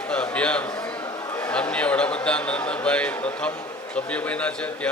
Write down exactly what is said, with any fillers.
અભિયાન માનનીય વડાપ્રધાન નરેન્દ્રભાઈ પ્રથમ સભ્ય બન્યા છે.